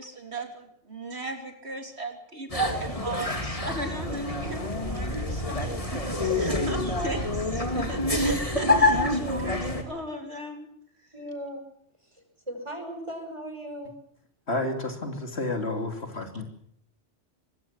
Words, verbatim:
zodat ik never curse at people anymore. I don't really all of them. Yeah. So hi, Ulta, how are you? I just wanted to say hello for five minutes.